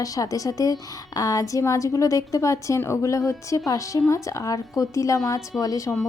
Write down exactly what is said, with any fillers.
সাথে সাথে যে মাছগুলো দেখতে পাচ্ছেন ওগুলো হচ্ছে পার্শে মাছ আর কতিলা মাছ বলে সম্ভব।